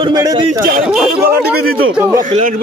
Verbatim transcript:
মেরে দিই চার গলা টিপে দিত তোমরা প্ল্যান